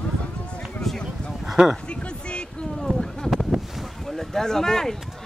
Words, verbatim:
Siku siku. Smile.